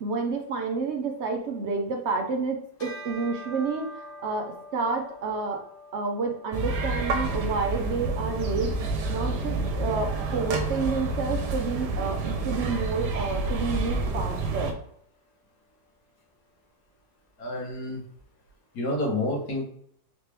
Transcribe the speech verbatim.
when they finally decide to break the pattern, it's it's usually uh, start uh, uh, with understanding why they are late, not just uh, forcing themselves to be uh, to be more uh, to be move faster. And you know, the more thing